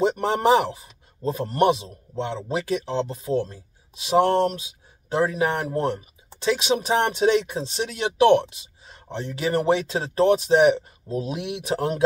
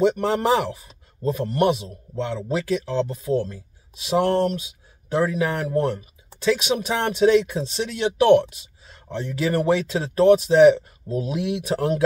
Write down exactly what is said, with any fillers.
with my mouth with a muzzle while the wicked are before me. Psalms thirty-nine one. Take some time today. Consider your thoughts. Are you giving way to the thoughts that will lead to ungodliness?